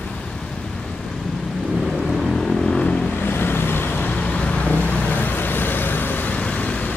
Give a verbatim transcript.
(no speech)